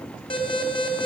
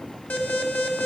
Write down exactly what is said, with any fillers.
(no speech)